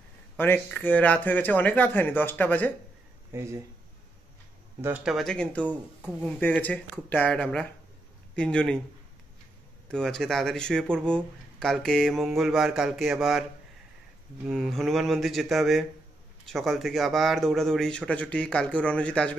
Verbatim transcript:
অনেক রাত হয়ে গেছে, অনেক রাত হয়নি, দশটা বাজে, এই যে দশটা বাজে, কিন্তু খুব ঘুম পেয়ে গেছে, খুব টায়ার্ড আমরা তিনজনেই। তো আজকে তাড়াতাড়ি শুয়ে পড়বো, কালকে মঙ্গলবার, কালকে আবার হনুমান মন্দির যেতে হবে, সকাল থেকে আবার দৌড়াদৌড়ি ছোটাছুটি। কালকেও রণজিৎ আসবে।